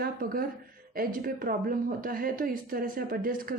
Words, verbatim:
आप अगर एज पे प्रॉब्लम होता है तो इस तरह से आप एडजस्ट कर